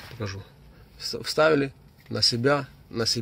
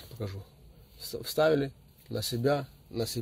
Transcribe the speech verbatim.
Покажу. Вставили на себя, на себя.